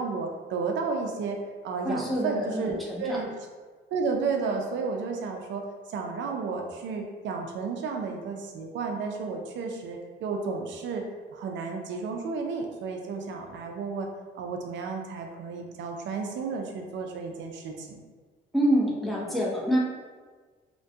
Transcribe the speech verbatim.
我得到一些呃养分，快速的就是嗯成长，对。对的对的，所以我就想说，想让我去养成这样的一个习惯，但是我确实又总是很难集中注意力，所以就想来问问，呃，我怎么样才可以比较专心的去做这一件事情？嗯，了解了。那